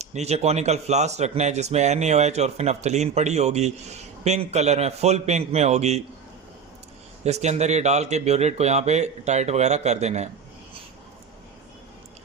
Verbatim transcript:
नीचे conical flask रखना है जिसमें एन ए ओ एच और फिनफ्थलीन पड़ी होगी, पिंक कलर में, फुल पिंक में होगी। इसके अंदर ये डाल के ब्यूरेट को यहाँ पे टाइट वगैरह कर देना है।